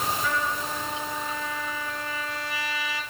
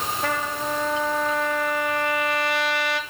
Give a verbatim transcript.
(no speech)